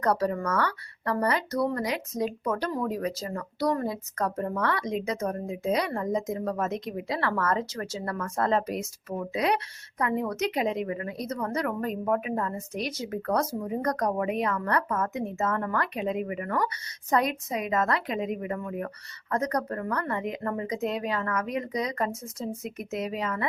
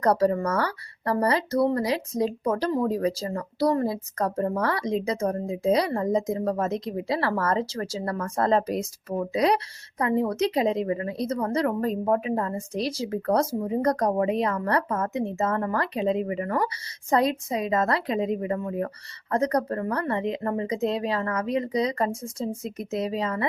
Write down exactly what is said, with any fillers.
அப்புறமா நம்ம two minutes lid போட்டு மூடி வச்சிடணும். டூ மினிட்ஸ்க்கு அப்புறமா லிட்டை திறந்துட்டு நல்லா திரும்ப வதக்கி விட்டு நம்ம அரைச்சி வச்சிருந்த மசாலா பேஸ்ட் போட்டு தண்ணி ஊற்றி கிளறி விடணும். இது வந்து ரொம்ப இம்பார்ட்டண்ட்டான ஸ்டேஜ். பிகாஸ் முருங்கைக்காய் உடையாமல் பார்த்து நிதானமாக கிளறி விடணும். சைட் சைடாக தான் கிளறி விட முடியும். அதுக்கப்புறமா நிறைய நம்மளுக்கு தேவையான அவியலுக்கு கன்சிஸ்டன்சிக்கு தேவையான